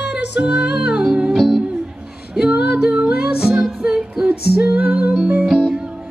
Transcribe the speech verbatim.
You're doing something good to me.